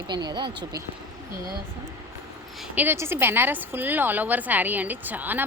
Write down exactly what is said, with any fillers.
అయిపోయింది కదా, అది చూపి. ఇది వచ్చేసి Banaras full all over sari అండి, చాలా